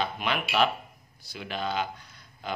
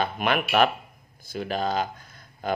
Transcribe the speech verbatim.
Mantap, sudah